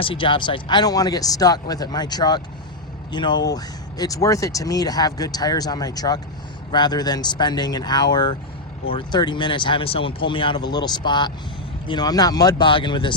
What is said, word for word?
job sites. I don't want to get stuck with it. My truck, you know, it's worth it to me to have good tires on my truck rather than spending an hour or thirty minutes having someone pull me out of a little spot. You know, I'm not mud bogging with this